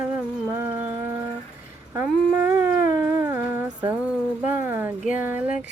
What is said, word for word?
అమ్మా సౌభాగ్యలక్ష్మి